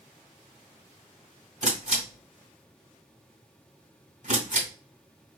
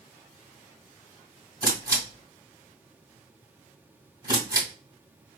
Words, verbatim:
(no speech)